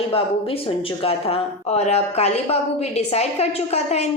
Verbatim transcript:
बाबू भी सुन चुका था और अब काली बाबू भी डिसाइड कर चुका था इन